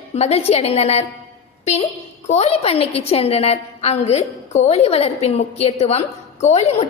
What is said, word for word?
மகிழ்ச்சி அடைந்தனர். பின் கோழி பண்ணைக்கு சென்றனர். அங்கு கோழி வளர்ப்பின் முக்கியத்துவம், கோழி